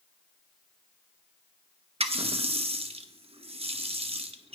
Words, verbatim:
(no speech)